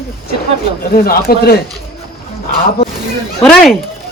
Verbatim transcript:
ఆపత్రే ఆప